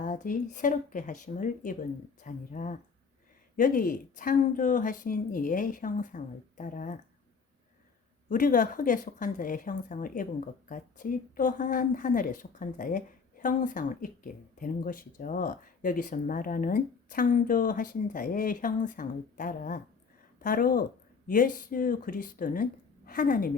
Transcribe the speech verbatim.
아주 새롭게 하심을 입은 자니라. 여기 창조하신 이의 형상을 따라 우리가 흙에 속한 자의 형상을 입은 것 같이 또한 하늘에 속한 자의 형상을 입게 되는 것이죠. 여기서 말하는 창조하신 자의 형상을 따라 바로 예수 그리스도는 하나님의